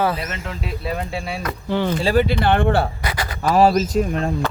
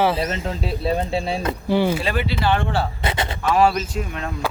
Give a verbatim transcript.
eleven twenty eleven ten అయింది నిలబెట్టింది ఆడు కూడా ఆమె పిలిచి మేడం